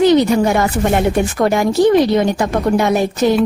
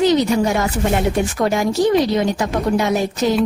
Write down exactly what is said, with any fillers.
ఈ విధంగా రాశి ఫలాలు తెలుసుకోవడానికి వీడియోని తప్పకుండా లైక్ చేయండి.